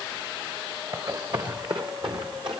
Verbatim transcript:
(no speech)